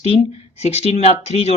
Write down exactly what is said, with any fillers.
sixteen में आप three जोड़